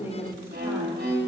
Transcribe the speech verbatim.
It's time.